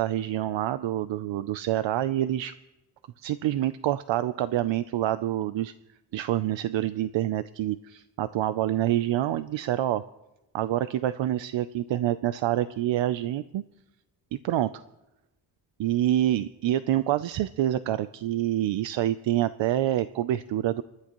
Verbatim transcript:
região lá do, do, do Ceará e eles simplesmente cortaram o cabeamento lá do, dos, dos fornecedores de internet que atuavam ali na região e disseram, ó, agora quem vai fornecer aqui internet nessa área aqui é a gente e pronto. E, e eu tenho quase certeza, cara, que isso aí tem até cobertura do